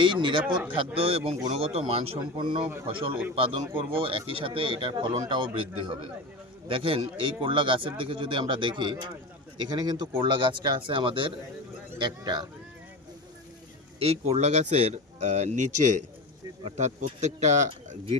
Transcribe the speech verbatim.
এই নিরাপদ খাদ্য এবং গুণগত মানসম্পন্ন ফসল উৎপাদন করব, একই সাথে এটার ফলনটাও বৃদ্ধি হবে। দেখেন এই করলা গাছের দিকে যদি আমরা দেখি, এখানে কিন্তু করলা গাছটা আছে আমাদের একটা। এই করলা গাছের নিচে অর্থাৎ প্রত্যেকটা গিট